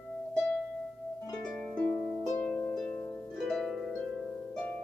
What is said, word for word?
(no speech)